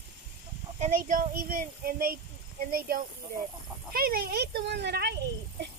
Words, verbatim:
And they don't even, and they, and they don't eat it. Hey, they ate the one that I ate.